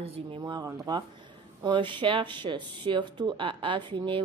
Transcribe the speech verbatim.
du mémoire en droit. On cherche surtout à affiner